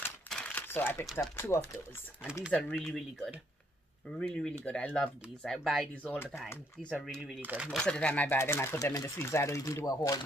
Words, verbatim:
So I picked up two of those, and these are really, really good. Really, really good. I love these. I buy these all the time. These are really, really good. Most of the time I buy them, I put them in the freezer. I don't even do a haul